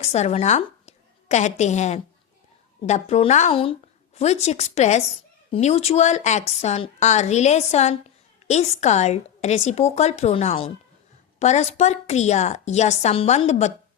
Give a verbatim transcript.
सर्वनाम कहते हैं। The pronoun which express mutual action or relation is called reciprocal pronoun। परस्पर क्रिया या संबंध